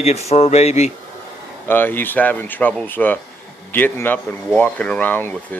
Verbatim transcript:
Good fur baby. Uh, he's having troubles uh, getting up and walking around with his